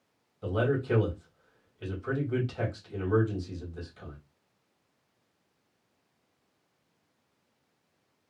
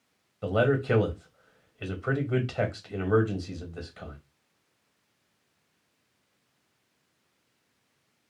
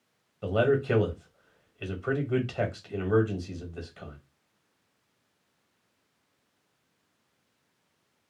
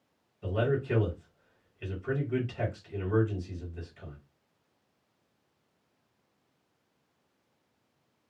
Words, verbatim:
The letter killeth is a pretty good text in emergencies of this kind.